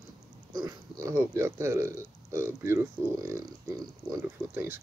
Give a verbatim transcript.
I hope y'all had a, a beautiful and, and wonderful Thanksgiving.